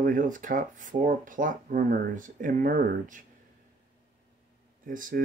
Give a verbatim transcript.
Beverly Hills Cop four plot rumors emerge. This is